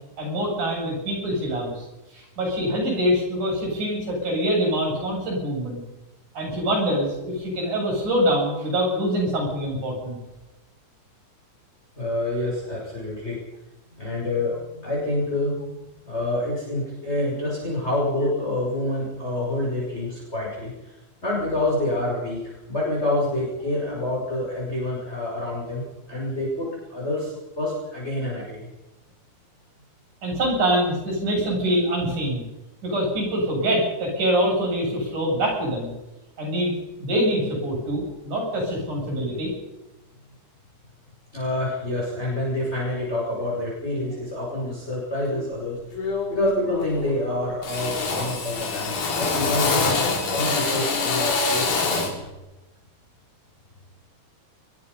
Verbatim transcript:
and more time with people she loves. But she hesitates because she feels her career demands constant movement, and she wonders if she can ever slow down without losing something important. Uh, yes, absolutely. And uh, I think uh, uh, it's in, uh, interesting how both uh, women uh, hold their dreams quietly, not because they are weak, but because they care about uh, everyone uh, around them and they put others first again and again. And sometimes this makes them feel unseen because people forget that care also needs to flow back to them and need they need support too, not just responsibility. Uh, yes, and when they finally talk about their feelings, it often surprises others because people think they are all strong all the time. But behind that, often lives in that space alone.